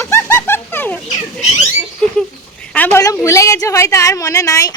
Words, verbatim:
আমি ভাবলাম ভুলে গেছো হয়তো আর মনে নাই।